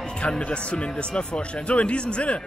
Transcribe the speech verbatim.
Ich kann mir das zumindest mal vorstellen. So, in diesem Sinne,